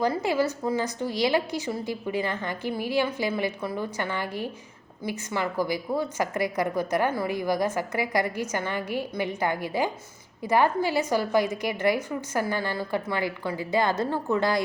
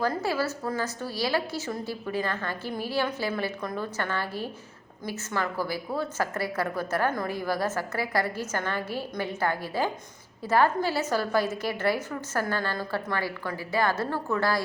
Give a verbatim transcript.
ಒಂದು ಟೇಬಲ್ ಸ್ಪೂನ್ನಷ್ಟು ಏಲಕ್ಕಿ ಶುಂಠಿ ಪುಡಿನ ಹಾಕಿ ಮೀಡಿಯಮ್ ಫ್ಲೇಮಲ್ಲಿ ಇಟ್ಕೊಂಡು ಚೆನ್ನಾಗಿ ಮಿಕ್ಸ್ ಮಾಡ್ಕೋಬೇಕು, ಸಕ್ಕರೆ ಕರಗೋ ಥರ. ನೋಡಿ ಇವಾಗ ಸಕ್ಕರೆ ಕರಗಿ ಚೆನ್ನಾಗಿ ಮೆಲ್ಟ್ ಆಗಿದೆ. ಇದಾದಮೇಲೆ ಸ್ವಲ್ಪ ಇದಕ್ಕೆ ಡ್ರೈ ಫ್ರೂಟ್ಸನ್ನು ನಾನು ಕಟ್ ಮಾಡಿ ಇಟ್ಕೊಂಡಿದ್ದೆ, ಅದನ್ನು ಕೂಡ